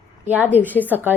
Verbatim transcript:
या दिवशी सकाळी